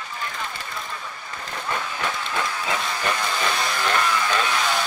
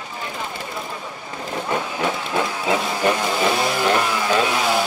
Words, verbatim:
(no speech)